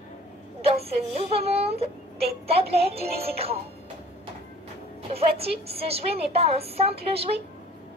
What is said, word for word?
Dans ce nouveau monde, des tablettes et des écrans. Vois-tu, ce jouet n'est pas un simple jouet.